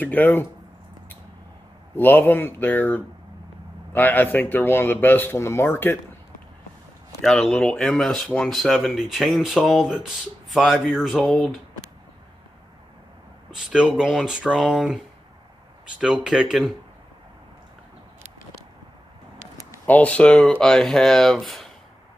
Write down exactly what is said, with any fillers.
to go. Love them. They're, I, I think they're one of the best on the market. Got a little M S one seventy chainsaw that's five years old. Still going strong. Still kicking. Also, I have